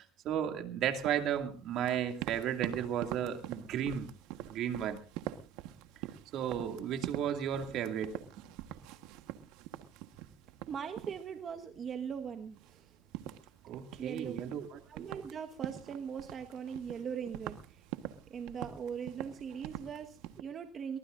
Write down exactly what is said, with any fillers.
So that's why the my favorite ranger was a green green one. So which was your favorite? My favorite was yellow one. Okay, Yellow. yellow one. Remember the first and most iconic Yellow Ranger in the original series was, you know, Trini.